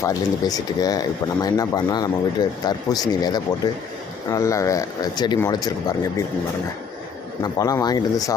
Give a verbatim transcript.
பாதிலேருந்து பேசிகிட்டு இப்போ நம்ம என்ன பண்ணால் நம்ம வீட்டு தர்பூசணி விதை போட்டு நல்லா செடி முளைச்சிருக்கு பாருங்கள், எப்படி இருக்குன்னு பாருங்கள். நான் பழம் வாங்கிட்டு வந்து சா